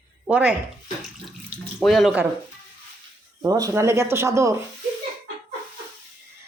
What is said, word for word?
ওরে ওই এলো কারো ও সোনার লেগে এত সাদর